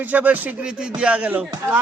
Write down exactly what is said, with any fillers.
হিসেবে স্বীকৃতি দেওয়া গেল।